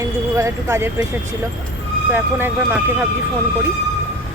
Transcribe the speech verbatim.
দুপুরবেলা একটু কাজের প্রেশার ছিল, তো এখন একবার মাকে ভাবছি ফোন করি।